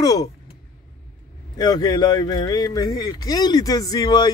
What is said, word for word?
اوکی لایو خیلی تو زیبایی.